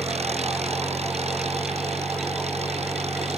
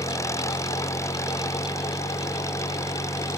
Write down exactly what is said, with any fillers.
(no speech)